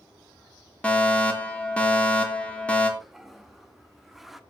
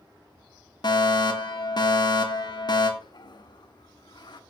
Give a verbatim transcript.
(no speech)